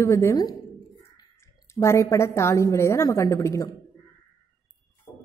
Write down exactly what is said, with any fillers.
வரைபட தாளின் விலையை தான் நம்ம கண்டுபிடிக்கணும்.